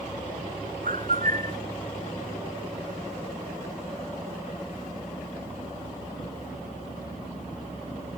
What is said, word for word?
(no speech)